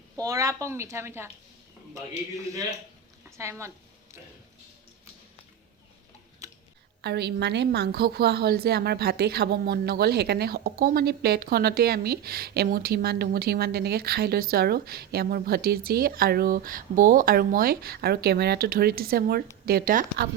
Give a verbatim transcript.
পৰা পং মিঠা মিঠা বাকি কি দে সাইমন আৰু ইমানে মাংস খোৱা হল যে আমাৰ ভাতে খাব মন নগল হেকানে অকমানি প্লেটখনতে আমি এমুঠি মান দুমুঠি মান তেনেকে খাই লৈছো আৰু এয়া মোৰ ভতিজি আৰু বৌ আৰু মই আৰু কেমেৰাটো ধৰি দিছে মোৰ দেউতা।